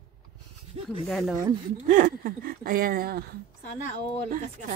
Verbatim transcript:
Ganon. Ayan. Sana all.